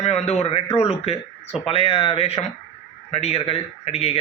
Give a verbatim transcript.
வந்து ஒரு ரெட்ரோ லுக்கு. ஸோ பழைய வேஷம் நடிகர்கள் நடிகைகள்